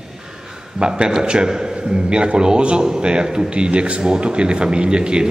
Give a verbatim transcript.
Ma per, cioè, miracoloso per tutti gli ex voto che le famiglie chiedono.